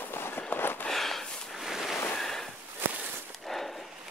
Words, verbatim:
(no speech)